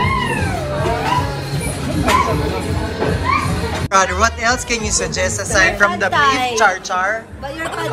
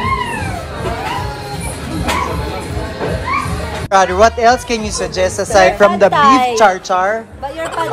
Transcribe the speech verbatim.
God, what else can you suggest aside from the beef char char? But your